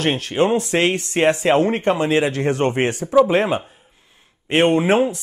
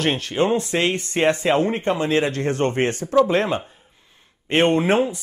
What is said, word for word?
Gente, eu não sei se essa é a única maneira de resolver esse problema. Eu não